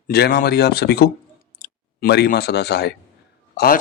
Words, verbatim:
जय मां मरिया आप सभी को। मरी मां सदा सहाय। आज